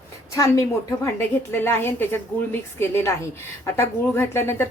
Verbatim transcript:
छान मी मोठं भांडं घेतलेलं आहे आणि त्याच्यात गूळ मिक्स केलेला आहे. आता गूळ घातल्यानंतर